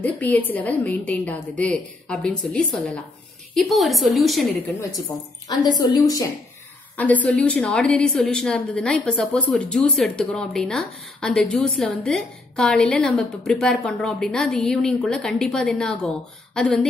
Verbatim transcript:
pH level maintained ஆகுது அப்படின்னு சொல்லி சொல்லலாம். இப்போ ஒரு சொல்யூஷன் இருக்குன்னு வச்சுப்போம். அந்த சொல்யூஷன் அந்த சொல்யூஷன் ஆர்டினரி சொல்யூஷனா இருந்ததுன்னா இப்ப சப்போஸ் ஒரு ஜூஸ் எடுத்துக்கிறோம் அப்படின்னா அந்த ஜூஸ்ல வந்து காலையில நம்ம ப்ரிப்பேர் பண்றோம் அப்படின்னா அது ஈவினிங்குள்ள கண்டிப்பா அது என்ன ஆகும், அது வந்து